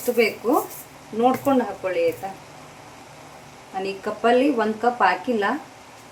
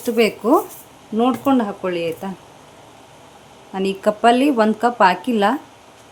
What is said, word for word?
ಎಷ್ಟು ಬೇಕು ನೋಡ್ಕೊಂಡು ಹಾಕ್ಕೊಳ್ಳಿ ಆಯಿತಾ. ನಾನು ಈ ಕಪ್ಪಲ್ಲಿ ಒಂದು ಕಪ್ ಹಾಕಿಲ್ಲ,